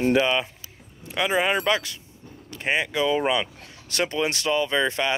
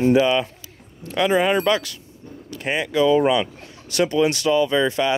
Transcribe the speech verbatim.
And uh, under a hundred bucks. Can't go wrong. Simple install, very fast.